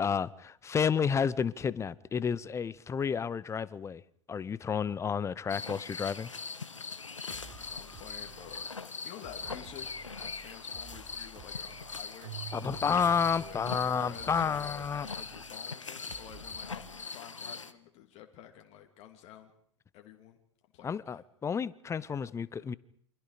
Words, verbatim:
Uh, family has been kidnapped. It is a three-hour drive away. Are you thrown on a track whilst you're driving? You know that music? Transformers three, like on the highway? Ba-ba-bum, bum, bum. With the jetpack and like guns down everyone. I'm, I'm uh, only Transformers music